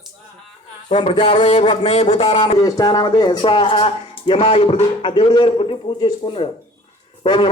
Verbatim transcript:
స్వం ప్రజావయ భగ్నే భూతానామ జ్యేష్ఠానామదే స్వాహ యమాయి ప్రతి ఆ దేవుడి దగ్గర పుట్టి పూజ చేసుకున్నాడు.